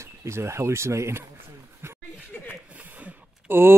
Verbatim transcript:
He's uh, hallucinating. Oh.